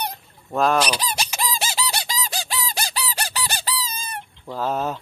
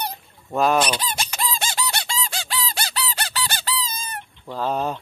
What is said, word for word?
Wow. Wow.